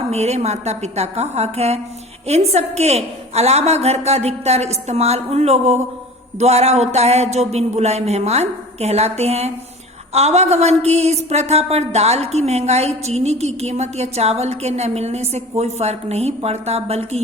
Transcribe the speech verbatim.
मेरे माता पिता का हक है। इन सब के अलावा घर का अधिकतर इस्तेमाल उन लोगों द्वारा होता है जो बिन बुलाए मेहमान कहलाते हैं। आवागमन की इस प्रथा पर दाल की महंगाई, चीनी की कीमत या चावल के न मिलने से कोई फर्क नहीं पड़ता, बल्कि